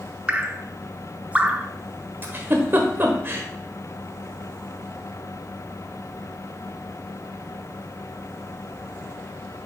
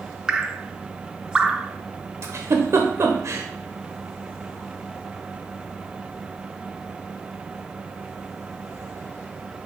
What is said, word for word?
(no speech)